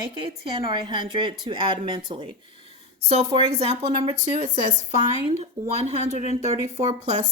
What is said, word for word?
make a ten or a hundred to add mentally. So for example, number two, it says find one hundred thirty-four plus